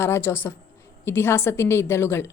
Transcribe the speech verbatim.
Sarah Joseph. ഇതിഹാസത്തിൻ്റെ ഇതളുകൾ.